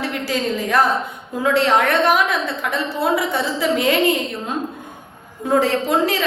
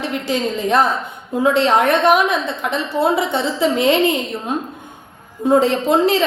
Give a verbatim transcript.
விட்டேன் இல்லையா, உன்னுடைய அழகான அந்த கடல் போன்ற கருத்த மேனியையும் உன்னுடைய பொன்னிற